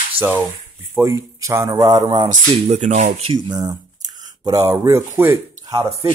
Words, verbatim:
So before you trying to ride around the city looking all cute, man. But uh, real quick, how to fix